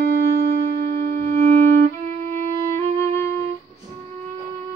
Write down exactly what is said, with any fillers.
(no speech)